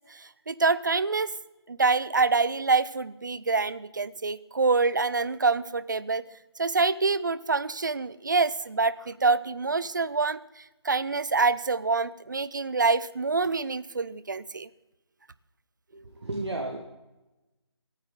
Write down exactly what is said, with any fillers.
Without kindness, daily, our daily life would be grand, we can say, cold and uncomfortable. Society would function, yes, but without emotional warmth, kindness adds a warmth, making life more meaningful, we can say. Yeah,